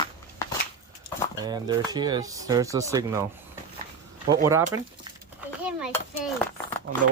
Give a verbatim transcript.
And there she is. There's the signal. What what happened? It hit my face. On the